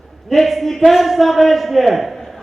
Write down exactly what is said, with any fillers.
Niech Snickersa weźmie!